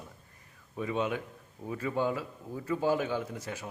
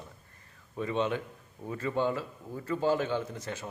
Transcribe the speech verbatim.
ഒരുപാട് ഒരുപാട് ഒരുപാട് കാലത്തിന് ശേഷം